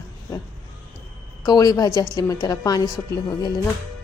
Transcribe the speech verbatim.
कवळी भाजी असली मग त्याला पाणी सुटले हो गेले ना.